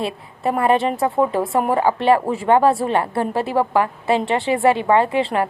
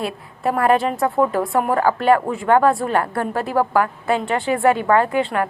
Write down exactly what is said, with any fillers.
त्या महाराजांचा फोटो समोर आपल्या उजव्या बाजूला गणपती बाप्पा, त्यांच्या शेजारी बाळकृष्ण,